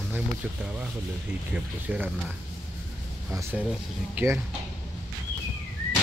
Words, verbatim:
No hay mucho trabajo, les dije que pusieran a, a hacer eso siquiera.